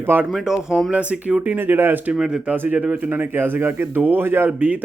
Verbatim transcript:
department of homeland security ਨੇ ਜਿਹੜਾ estimate ਦਿੱਤਾ ਸੀ, ਜਿਹਦੇ ਵਿੱਚ ਉਹਨਾਂ ਨੇ ਕਿਹਾ ਸੀਗਾ ਕਿ ਦੋ ਹਜ਼ਾਰ ਵੀਹ